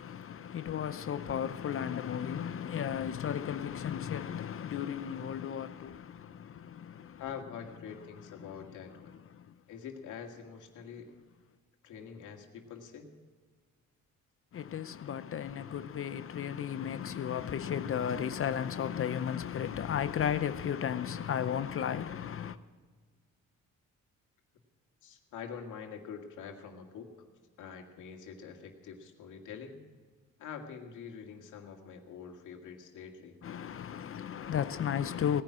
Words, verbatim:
It was so powerful and moving. Yeah, historical fiction set during World War Two. Have heard great things about that one. Is it as emotionally draining as people say? It is, but in a good way. It really makes you appreciate the resilience of the human spirit. I cried a few times, I won't lie. I don't mind a good try from a book. Uh, it means it's effective storytelling. I've been rereading some of my old favorites lately. That's nice too.